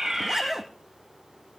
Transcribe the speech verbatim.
(no speech)